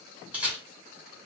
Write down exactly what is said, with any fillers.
(no speech)